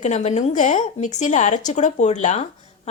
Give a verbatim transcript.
இதுக்கு நம்ம நுங்க மிக்சியில் அரைச்சி கூட போடலாம்.